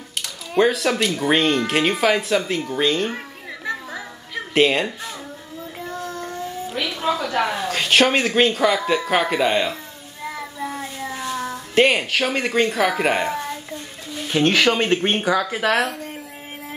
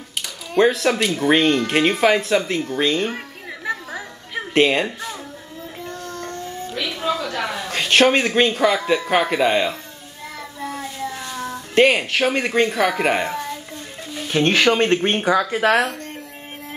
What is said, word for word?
Where's something green? Can you find something green? Dan? Green crocodile. Show me the green croc crocodile. Dan, show me the green crocodile. Can you show me the green crocodile?